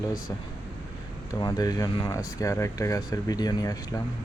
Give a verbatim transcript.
হয়েছে তোমাদের জন্য আজকে আর একটা গাছের ভিডিও নিয়ে আসলাম।